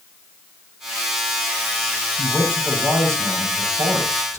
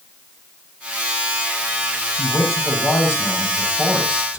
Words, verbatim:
He went to the wise man in the forest